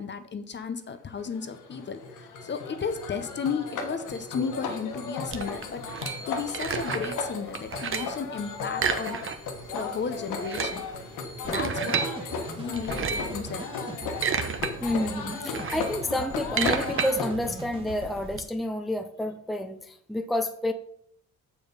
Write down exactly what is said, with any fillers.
that enchants uh, thousands of people. So it is destiny. It was destiny for him to be a singer, but to be such a great singer that he leaves an impact on the whole generation. That's what he made himself. Hmm. I think some people, many people understand their uh, destiny only after pain because pain